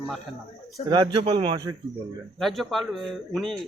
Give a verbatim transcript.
মাঠের নাম। রাজ্যপাল মহাশয় কি বললেন? রাজ্যপাল উনি